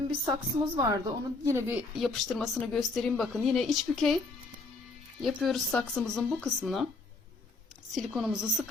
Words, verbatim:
Bir saksımız vardı. Onun yine bir yapıştırmasını göstereyim. Bakın yine iç bükey yapıyoruz saksımızın bu kısmına. Silikonumuzu